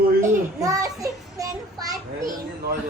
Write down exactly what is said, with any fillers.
nine six nine five